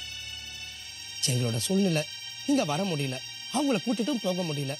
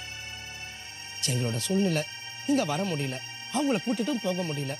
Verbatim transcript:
எங்களோட சூழ்நிலை இங்க வர முடியல, அவங்கள கூட்டிட்டும் போக முடியல.